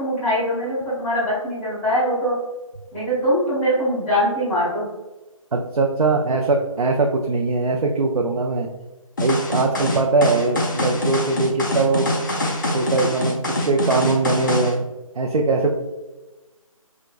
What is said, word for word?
उठाई दोगे ना उसको, तुम्हारा बस नहीं चलता है वो तो। नहीं तो तुम तुम मेरे को जान से ही मार दो। अच्छा अच्छा, ऐसा ऐसा कुछ नहीं है, ऐसा क्यों करूँगा मैं। भाई आजकल पता है लड़कियों के लिए कितना वो होता है, मतलब कितने कानून बने हुए हैं, ऐसे कैसे